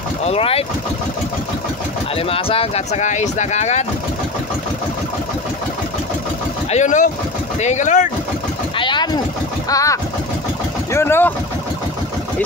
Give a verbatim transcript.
Alright. Alimasag at saka isda kagad. Ayun o. Thank you Lord. Ayan. Ha. Yun o.